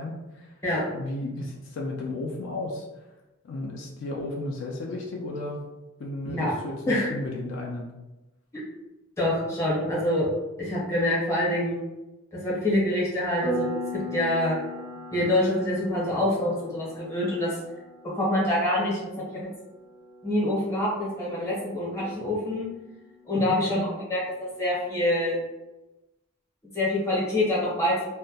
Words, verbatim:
Ja. Wie wie sieht's denn mit dem Ofen aus? Ähm, ist dir Ofen sehr, sehr wichtig oder benötigst Ja. du jetzt nicht unbedingt einen? Doch, schon. Also, ich habe gemerkt, vor allen Dingen, dass man viele Gerichte halt also, es gibt ja wir in Deutschland sind ja super an so Auflauf und so was gewöhnt und das bekommt man da gar nicht. Und deshalb ich habe jetzt nie 'n Ofen gehabt und jetzt bei meiner letzten Wohnung hatte ich 'n Ofen und da habe ich Mhm. schon auch gemerkt, dass das sehr viel sehr viel Qualität dann noch beiz